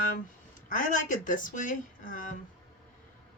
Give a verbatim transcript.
Um, I like it this way. Um,